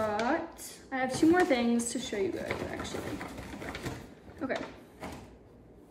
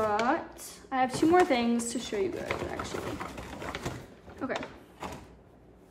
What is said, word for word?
But I have two more things to show you guys, actually. Okay.